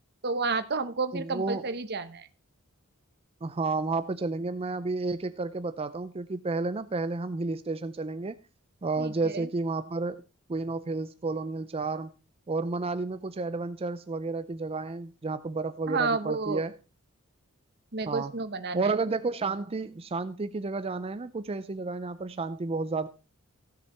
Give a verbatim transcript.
तो वहां तो हमको फिर वो कंपलसरी जाना है। हाँ वहां पे चलेंगे। मैं अभी एक एक करके बताता हूँ, क्योंकि पहले ना पहले हम हिल स्टेशन चलेंगे। अ, ठीक है। जैसे कि वहां पर queen of hills, colonial charm, और मनाली में कुछ एडवेंचर्स वगैरह की जगह हैं जहाँ पे बर्फ वगैरह हाँ भी वो पड़ती है। मेरे को स्नो हाँ, बनाना और है। अगर देखो शांति शांति की जगह जाना है ना, कुछ ऐसी जगह है जहाँ पर शांति बहुत ज्यादा